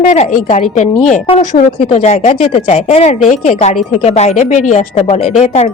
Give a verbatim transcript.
এরা এই গাড়িটা নিয়ে কোনো সুরক্ষিত জায়গায় যেতে চায়। এরা রে কে গাড়ি থেকে বাইরে বেরিয়ে আসতে বলে। রে তার